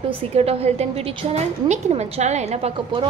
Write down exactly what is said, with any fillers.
to Secret of Health and Beauty channel. இன்னைக்கு நம்ம சேனல்ல என்ன பார்க்க போறோம்